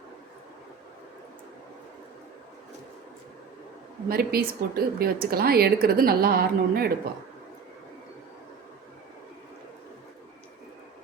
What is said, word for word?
இது மாதிரி பீஸ் போட்டு இப்படி வச்சுக்கலாம். எடுக்கிறது நல்லா ஆறணுன்னு எடுப்போம்.